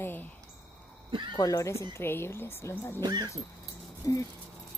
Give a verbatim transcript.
Eh, colores increíbles, los más lindos.